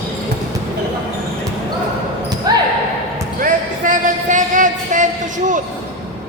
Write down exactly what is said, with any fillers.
twenty-seven seconds, ten to shoot.